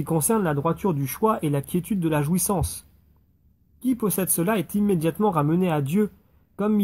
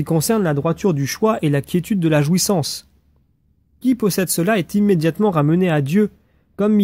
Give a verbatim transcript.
qui concerne la droiture du choix et la quiétude de la jouissance. Qui possède cela est immédiatement ramené à Dieu, comme